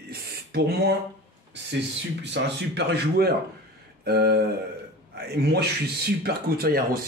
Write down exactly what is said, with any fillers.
pour moi, c'est un super joueur. Euh, et moi, je suis super content hier aussi.